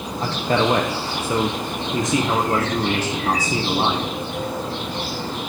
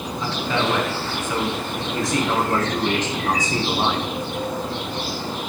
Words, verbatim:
that away. So you see how it runs through, you should not see the line.